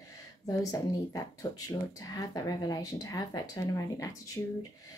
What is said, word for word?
those that need that touch, Lord, to have that revelation, to have that turnaround in attitude,